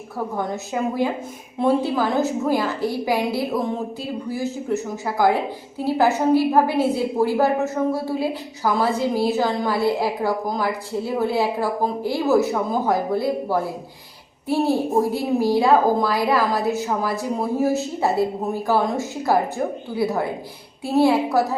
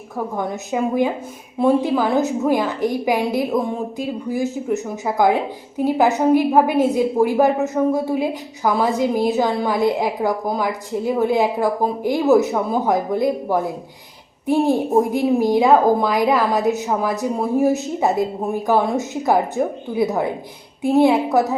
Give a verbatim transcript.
শিক্ষক ঘনশ্যাম ভূঁইয়া। মন্ত্রী মানস ভূঁইয়া এই প্যান্ডেল ও মূর্তির ভূয়সী প্রশংসা করেন। তিনি প্রাসঙ্গিকভাবে নিজের পরিবার প্রসঙ্গ তুলে সমাজে মেয়ে জন্মালে একরকম আর ছেলে হলে একরকম এই বৈষম্য হয় বলে বলেন। তিনি ওই দিন মেয়েরা ও মায়েরা আমাদের সমাজে মহীয়সী, তাদের ভূমিকা অনস্বীকার্য তুলে ধরেন। তিনি এক কথা